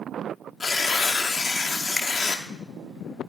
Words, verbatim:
(no speech)